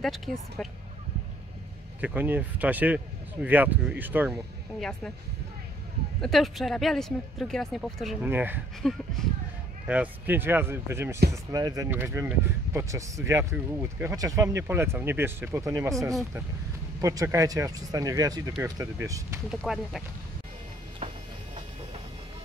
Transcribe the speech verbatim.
Teczki jest super. Tylko nie w czasie wiatru i sztormu. Jasne. No to już przerabialiśmy, drugi raz nie powtórzymy. Nie. Teraz pięć razy będziemy się zastanawiać, zanim weźmiemy podczas wiatru łódkę. Chociaż wam nie polecam, nie bierzcie, bo to nie ma sensu. Mhm. Poczekajcie, aż przestanie wiać i dopiero wtedy bierzcie. Dokładnie tak.